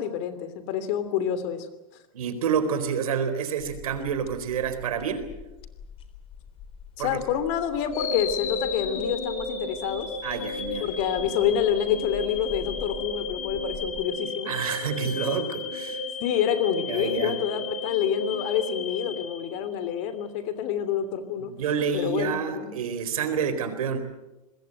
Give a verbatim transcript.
diferentes. Me pareció curioso eso. ¿Y tú lo consideras, o sea, ese, ese cambio lo consideras para bien? O sea, por un lado bien, porque se nota que los niños están más interesados. Ah, ya, genial. Porque a mi sobrina le, le han hecho leer libros de Doctor Who, lo cual me pareció curiosísimo. Ah, qué loco. Sí, era como que, ¿qué? Yo a tu edad me estaban leyendo Ave sin Nido, que me obligaron a leer. No sé qué te has leído tu Doctor Who, ¿no? Yo leía bueno. eh, Sangre de Campeón.